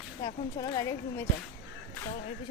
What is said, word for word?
এখন চলো ডাইরেক্ট রুমে যাই।